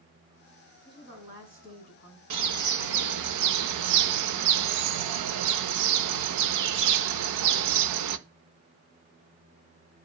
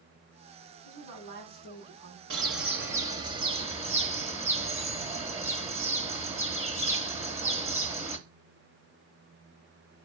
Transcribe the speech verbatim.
This is our last stage on